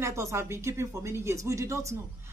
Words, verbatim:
Senators have been keeping for many years. We did not know.